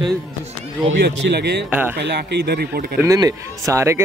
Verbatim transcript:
जो भी अच्छी लगे पहले आके इधर रिपोर्ट करें। नहीं नहीं सारे के